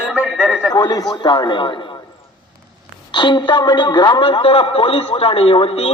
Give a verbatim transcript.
there is a police ಠಾಣೆ. ಚಿಂತಾಮಣಿ ಗ್ರಾಮಾಂತರ police ಠಾಣೆಯ ವತಿ